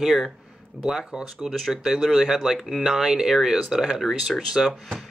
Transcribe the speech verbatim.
here, Blackhawk School District, they literally had like nine areas that I had to research. So